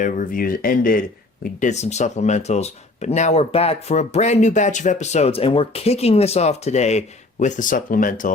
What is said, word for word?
reviews ended. We did some supplementals, but now we're back for a brand new batch of episodes, and we're kicking this off today with the supplemental.